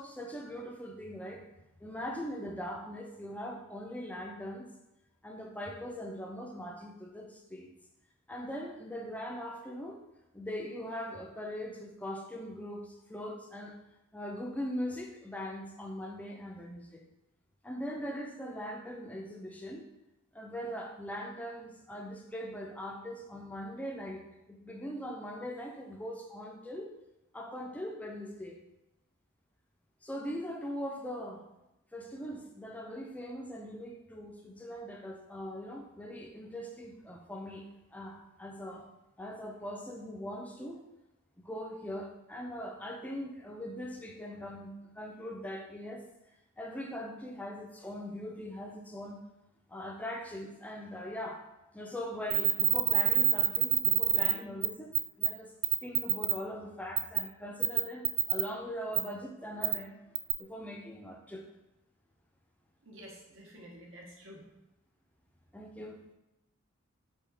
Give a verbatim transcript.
Such a beautiful thing, right? Imagine in the darkness you have only lanterns and the pipers and drummers marching through the streets. And then in the grand afternoon, they you have uh, parades with costume groups, floats, and uh, Google Music bands on Monday and Wednesday. And then there is the lantern exhibition, uh, where the lanterns are displayed by the artists on Monday night. It begins on Monday night and goes on till up until Wednesday. So these are two of the festivals that are very famous and unique to Switzerland. That are uh, you know very interesting uh, for me uh, as a as a person who wants to go here. And uh, I think uh, with this we can con- conclude that yes, every country has its own beauty, has its own uh, attractions, and uh, yeah. So while before planning something, before planning a visit, let us think about all of the facts and consider them along with our budget and our time before making a trip. Yes, definitely, that's true. Thank you.